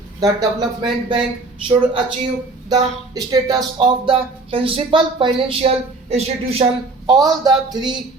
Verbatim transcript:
The development bank should achieve the status of the principal financial institution. All the three